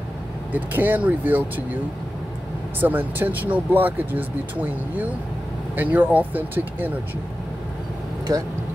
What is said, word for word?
It can reveal to you some intentional blockages between you and your authentic energy. Okay?